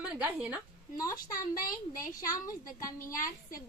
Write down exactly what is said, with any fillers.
Nós também deixamos de caminhar seguros.